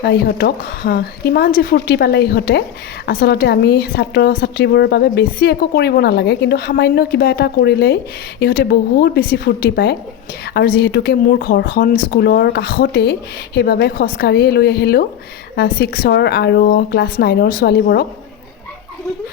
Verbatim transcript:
ইহঁতক কিমান যে ফূৰ্তি পালে ইহঁতে। আচলতে আমি ছাত্ৰ ছাত্ৰীবোৰৰ বাবে বেছি একো কৰিব নালাগে, কিন্তু সামান্য কিবা এটা কৰিলেই ইহঁতে বহুত বেছি ফূৰ্তি পায়। আৰু যিহেতুকে মোৰ ঘৰখন স্কুলৰ কাষতেই, সেইবাবে খোজকাঢ়িয়ে লৈ আহিলোঁ ছিক্সৰ আৰু ক্লাছ নাইনৰ ছোৱালীবোৰক।